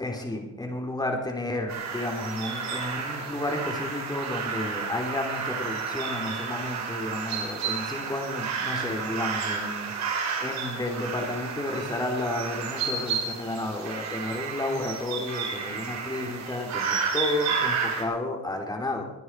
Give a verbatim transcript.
eh, sí, en un lugar tener, digamos, en un, en un lugar específico donde haya mucha producción en ese momento, digamos, en cinco años, no sé, digamos, en, en el departamento de Risaralda va a haber mucha producción de ganado. Bueno, tener un laboratorio, tener una clínica, tener todo enfocado al ganado.